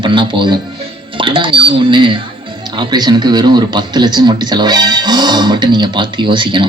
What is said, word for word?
பண்ணா போதும். ஆனால் இன்னும் ஒன்று, ஆப்ரேஷனுக்கு வெறும் ஒரு பத்து லட்சம் மட்டும் செலவாகும். அதை மட்டும் நீங்கள் பார்த்து யோசிக்கணும்.